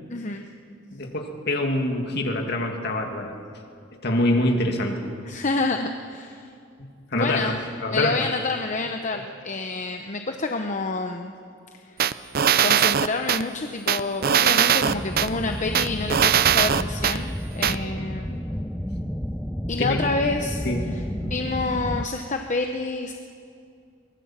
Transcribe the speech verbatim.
Después pega un giro la trama que está bárbara. Está muy, muy interesante. Bueno, Anotala, me lo voy a anotala. anotar, me lo voy a anotar. Eh, me cuesta como concentrarme mucho, tipo, últimamente como que pongo una peli y no le puedo prestar atención. Eh, y la otra Típico. vez Sí. vimos esta peli